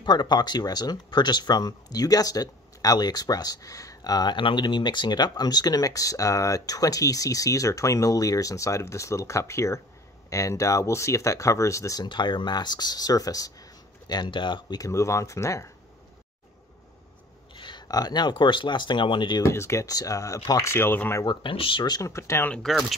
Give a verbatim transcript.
part epoxy resin purchased from, you guessed it, AliExpress. Uh, and I'm going to be mixing it up. I'm just going to mix uh, twenty cc's or twenty milliliters inside of this little cup here. And uh, we'll see if that covers this entire mask's surface. And uh, we can move on from there. Uh, now, of course, last thing I want to do is get uh, epoxy all over my workbench. So we're just going to put down a garbage